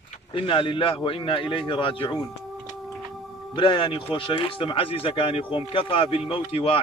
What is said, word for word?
إنا لله وإنا إليه راجعون. برایانی خۆشەویستم عەزیزەکانی خۆم کەفا بالمەوتی واعظ